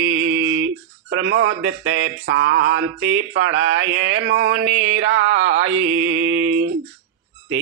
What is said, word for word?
प्रमोदित शांति पढ़ाए मुनि राई।